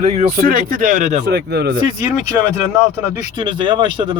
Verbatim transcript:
Yoksa sürekli devrede bu. Sürekli devrede. Siz yirmi kilometrenin altına düştüğünüzde, yavaşladığınızda